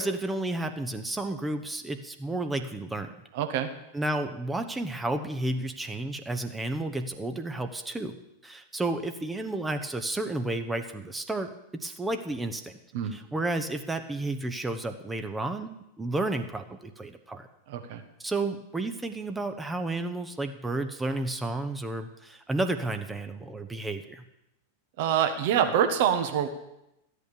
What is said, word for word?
that if it only happens in some groups, it's more likely learned. Okay. Now, watching how behaviors change as an animal gets older helps too. So, if the animal acts a certain way right from the start, it's likely instinct. Hmm. Whereas if that behavior shows up later on, learning probably played a part. Okay. So, were you thinking about how animals like birds learning songs or another kind of animal or behavior? Uh, yeah, bird songs were